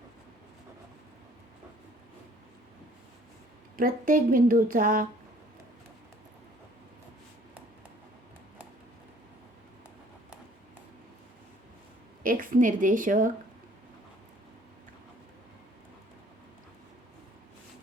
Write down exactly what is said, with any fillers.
प्रत्येक बिंदूचा एक्स निर्देशक